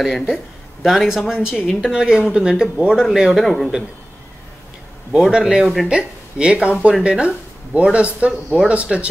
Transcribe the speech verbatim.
అంటే దానికి సంబంధించి ఇంటర్నల్గా ఏముంటుందంటే బోర్డర్ లేఅవుట్ అని ఒకటి ఉంటుంది. బోర్డర్ లేఅవుట్ అంటే ఏ కాంపోనెంట్ అయినా బోర్డర్స్తో బోర్డర్స్ టచ్